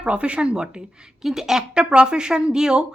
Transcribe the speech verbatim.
profession বটে, কিন্তু একটা প্রফেশন দিয়েও